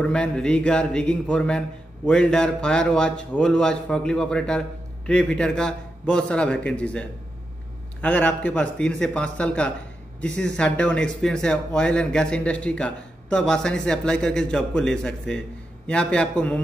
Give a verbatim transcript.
foreman, rigour, rigging foreman, welder, fire watch, whole watch, forklift operator, tray fitter का बहुत सारा vacancies है। अगर आपके पास तीन से पाँच साल का जिससे शट डाउन एक्सपीरियंस है ऑयल एंड गैस इंडस्ट्री का, तो आप आसानी से अप्लाई करके इस जॉब को ले सकते हैं। यहाँ पे आपको